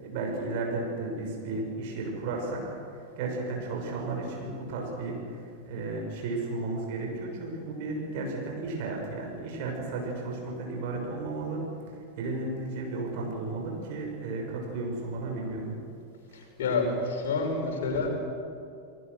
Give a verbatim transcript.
Belki ileride de biz bir iş yeri kurarsak gerçekten çalışanlar için bu tarz bir e, şeyi sunmamız gerekiyor. Çünkü bu bir gerçekten iş hayatı yani. İş hayatı sadece çalışmaktan ibaret olmamalı. Eğlenebileceği bir ortamda olmalı ki e, katılıyor musun bana bilmiyorum. Ya şu an mesela